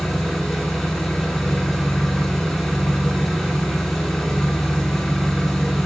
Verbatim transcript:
(no speech)